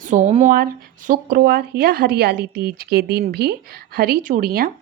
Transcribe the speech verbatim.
सोमवार, शुक्रवार या हरियाली तीज के दिन भी हरी चूड़ियाँ